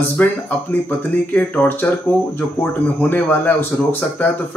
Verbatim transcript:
Husband अपनी पत्नी के टॉर्चर को जो कोर्ट में होने वाला है उसे रोक सकता है। तो